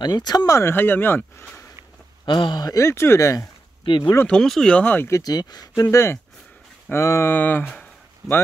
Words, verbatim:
아니 천만을 하려면 어, 일주일에 물론 동수 여하 있겠지. 근데 어